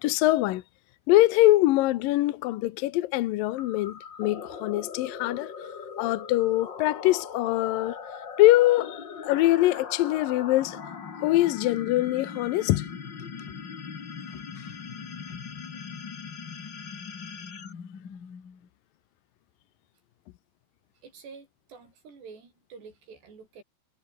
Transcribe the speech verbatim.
to survive. Do you think modern complicated environment make honesty harder or to practice, or do you really actually reveals who is genuinely honest? It's a thoughtful way to look, look at